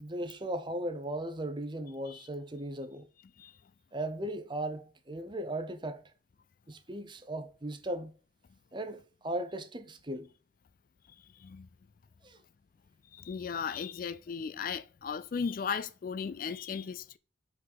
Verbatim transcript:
They show how advanced the region was centuries ago. Every arc, every artifact speaks of wisdom and artistic skill. Yeah, exactly. I also enjoy exploring ancient history.